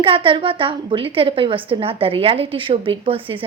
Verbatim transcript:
ఇంకా తరువాత బుల్లితెరపై వస్తున్న the reality show big boss season